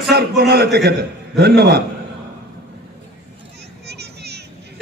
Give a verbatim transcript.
Sir বনালে তেখেতে ধন্যবাদ।